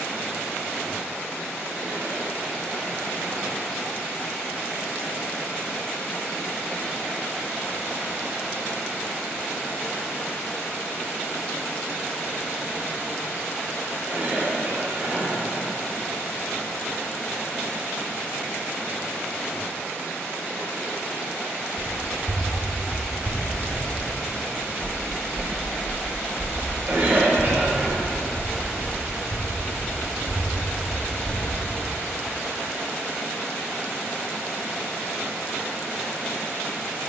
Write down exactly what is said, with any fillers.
(no speech)